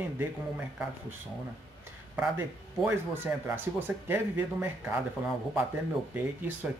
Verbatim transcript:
entender como o mercado funciona, para depois você entrar. Se você quer viver do mercado, e falar, não, vou bater no meu peito, isso aqui